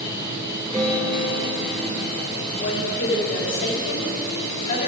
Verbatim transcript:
What you do is